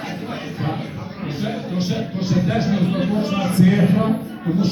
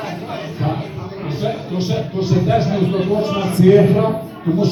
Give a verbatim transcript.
То ще теж не остаточна цифра, тому